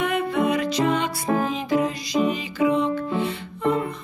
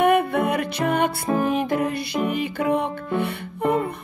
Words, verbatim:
Verčák s ní drží krok.